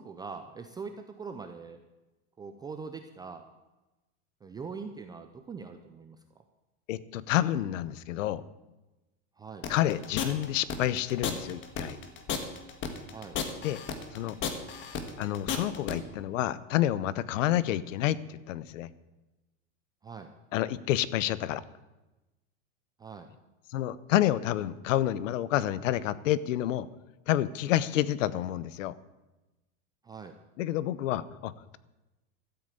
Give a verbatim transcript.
子が、え、そういったところまで、こう行動できた、要因っていうのはどこにあると思いますか？えっと、多分なんですけど、はい。彼自分で失敗してるんですよ、いっかい。はい。で、その、あの、その子が言ったのは、種をまた買わなきゃいけないって言ったんですね。はい。あの、いっかい失敗しちゃったから。はい。その種を多分買うのに、またお母さんに種買ってっていうのも、多分気が引けてたと思うんですよ。はい。だけど僕は、あ、